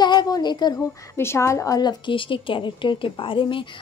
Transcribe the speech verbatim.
चाहे वो लेकर हो विशाल और लवकेश के कैरेक्टर के बारे में